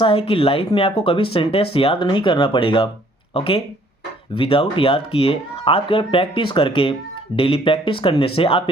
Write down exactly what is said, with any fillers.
ऐसा है कि लाइफ में आपको कभी सेंटेंस याद नहीं करना पड़ेगा। ओके, विदाउट याद किए आप केवल प्रैक्टिस करके, डेली प्रैक्टिस करने से आप